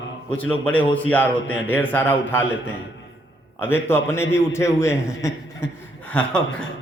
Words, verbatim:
कुछ लोग बड़े होशियार होते हैं, ढेर सारा उठा लेते हैं। अब एक तो अपने भी उठे हुए हैं